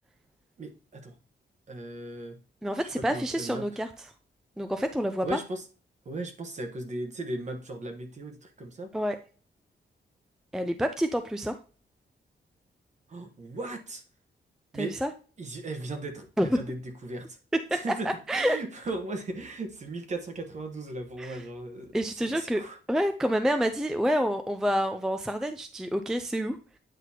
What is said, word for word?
Mais attends. Euh... Mais en fait, c'est Je pas regarde affiché sur nos map. cartes. Donc en fait, on la voit Ouais, je pas. pense. Ouais, je pense que c'est à cause des, tu sais, des maps genre de la météo, des trucs comme ça. Ouais. Et elle est pas petite en plus, hein. Oh, what? T'as vu Mais ça? il- elle vient d'être, elle vient d'être découverte. Pour moi, c'est c'est mille quatre cent quatre-vingt-douze là pour moi. Genre, euh, Et je te jure c'est que, quoi? ouais, quand ma mère m'a dit, ouais, on, on va, on va en Sardaigne, je dis, ok, c'est où?